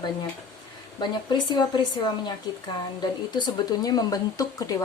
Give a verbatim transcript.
banyak banyak peristiwa-peristiwa menyakitkan, dan itu sebetulnya membentuk kedewasaan